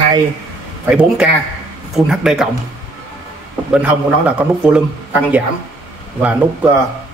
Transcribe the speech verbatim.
hai phẩy bốn K Full hát đê cộng. Bên hông của nó là có nút volume tăng giảm và nút uh,